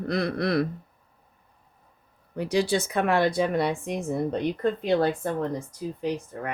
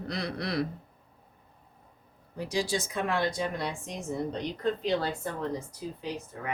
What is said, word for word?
Mm-mm. We did just come out of Gemini season, but you could feel like someone is two-faced around.